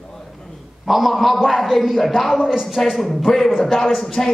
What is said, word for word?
My mom, my wife gave me a dollar and some change. When the bread was a dollar and some change.